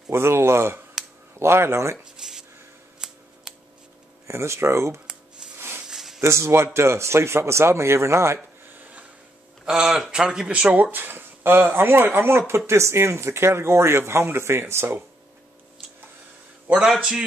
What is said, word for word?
with a little uh, light on it and the strobe. This is what uh, sleeps right beside me every night. Uh, trying to keep it short. Uh, I'm gonna I'm gonna put this in the category of home defense. So, what I choose.